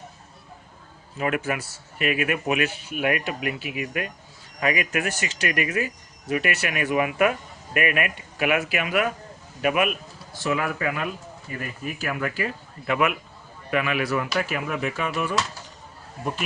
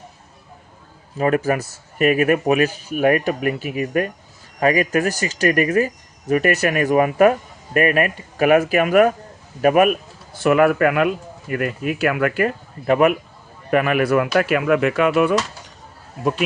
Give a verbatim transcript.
ನೋಡಿ ಫ್ರೆಂಡ್ಸ್ ಹೇಗಿದೆ, police light blinking ಇದೆ. ಹಾಗೆ ತ್ರೀ ಸಿಕ್ಸ್ಟಿ ಡಿಗ್ರಿ ರೊಟೇಷನ್ ಇರುವಂಥ day night colour camera, double solar panel ಇದೆ. ಈ ಕ್ಯಾಮ್ರಾಕ್ಕೆ ಡಬಲ್ ಪ್ಯಾನಲ್ ಇರುವಂಥ ಕ್ಯಾಮ್ರಾ ಬೇಕಾದವರು ಬುಕ್ಕಿಂಗ್